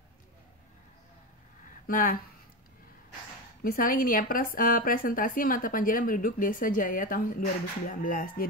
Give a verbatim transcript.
Nah, misalnya gini ya, pres, uh, presentasi mata pelajaran penduduk Desa Jaya tahun dua ribu sembilan belas. Jadi